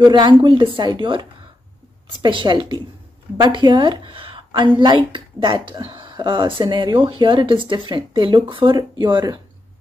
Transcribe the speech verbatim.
Your rank will decide your specialty. But here, unlike that uh, scenario, here it is different. They look for your